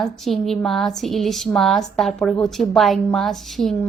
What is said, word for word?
চিংড়ি মাছ, ইলিশ মাছ, তারপরে হচ্ছে বাইং মাছ, শিং